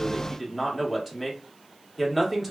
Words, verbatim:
He did not know what to make. He had nothing to